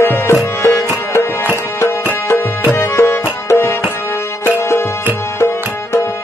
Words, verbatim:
(no speech)